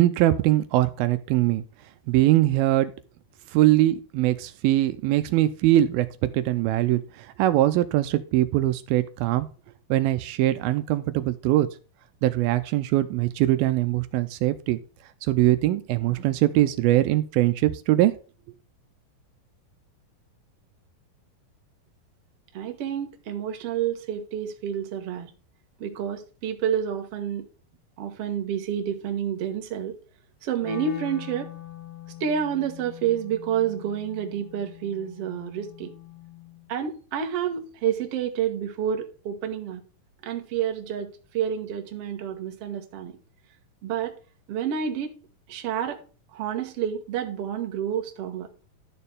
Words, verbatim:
interrupting or correcting me. Being heard fully makes feel makes me feel respected and valued. I've also trusted people who stayed calm when I shared uncomfortable truths. That reaction showed maturity and emotional safety. So, do you think emotional safety is rare in friendships today? I think emotional safety feels rare because people is often often busy defending themselves. So many friendship stay on the surface because going a deeper feels uh, risky. And I have hesitated before opening up and fear judge fearing judgment or misunderstanding. But when I did share honestly, that bond grew stronger.